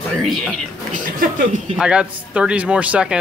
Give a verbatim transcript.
I already ate it. I got thirty more seconds.